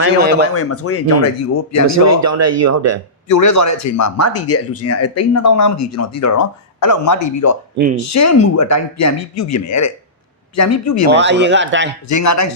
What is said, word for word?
ရှင်းရောတမိုင်းဝင်မစိုးရင်ကြောင်းတဲ့ကြီးကိုပြန်ပြီးတော့ကြောင်းတဲ့ကြီးဟုတ်တယ်ပြိုလဲသွားတဲ့အချိန်မှာမတီတဲ့အလူချင်းကအဲသိန်းနှစ်သောင်းလားမသိဘူးကျွန်တော်သိတော့နော်အဲ့တော့မတီပြီးတော့ရှင်းမူအတိုင်းပြန်ပြီးပြုတ်ပြင်မယ်တဲ့ပြန်ပြီးပြုတ်ပြင်မယ်ဆိုတော့အရင်ကအတိုင်းအရင်ကအတိုင်း